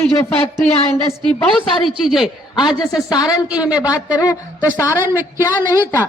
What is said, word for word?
जो फैक्ट्रियां, इंडस्ट्री, बहुत सारी चीजें। आज जैसे सारण की ही मैं बात करूं तो सारण में क्या नहीं था,